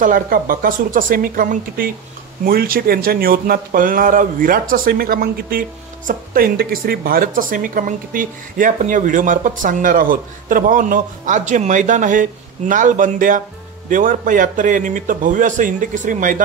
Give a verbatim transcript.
लाडका बकासूरचा सेमी क्रमांक किती, मोहिल शेठ यांच्या नियोजनात पळणारा विराटचा सेमी क्रमांक किती, सप्त हिंद केसरी भारतचा सेमी क्रमांक किती, हे आपण या व्हिडिओ मार्फत सांगणार आहोत। तर भावांनो, आज जे मैदान आहे नालबंद्या देवरप यात्रेनिमित्त भव्य असं हिंद केसरी मैदान